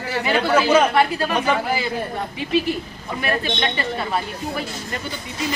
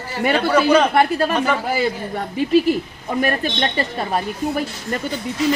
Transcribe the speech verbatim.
मेरे को भारतीय दवा बीपी की और मेरे से ब्लड टेस्ट करवा रही है। क्यों भाई? मेरे को तो बीपी